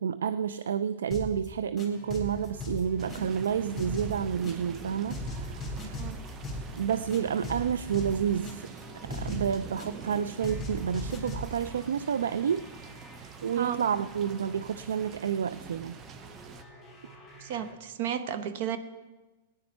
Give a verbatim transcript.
ومقرمش قوي تقريبا، بيتحرق مني كل مره، بس يعني بيبقى كارملايز زياده عن اللزوم، فاهمه؟ بس بيبقى مقرمش ولذيذ. بحط عليه شويه بنشفه وبحط عليه شويه نشا وبقليه ويطلع على طول، ما بياخدش منك اي وقت يعني. بصي انا كنت سمعت قبل كده